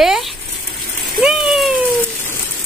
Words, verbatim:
Eh? Yay!